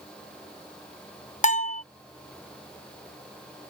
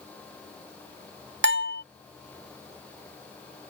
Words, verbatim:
(no speech)